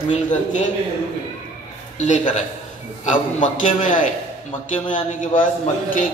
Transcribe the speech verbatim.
मिल करके लेकर आए। अब मक्के में आए, मक्के में आने के बाद मक्के